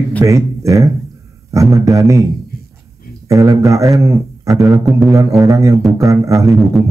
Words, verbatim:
Clickbait ya, Ahmad Dhani, L M K N adalah kumpulan orang yang bukan ahli hukum